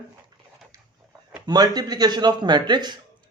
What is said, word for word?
multiplication of matrix